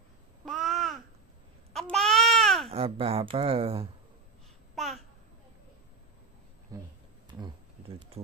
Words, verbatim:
Ba. Aba. Aba apa? Ba. Hmm. Hmm. Itu.